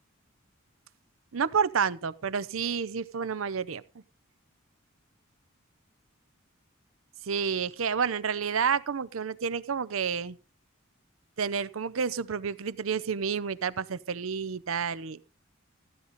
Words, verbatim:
No por tanto, pero sí, sí fue una mayoría, pues. Sí, es que, bueno, en realidad como que uno tiene como que tener como que su propio criterio de sí mismo y tal para ser feliz y tal. Y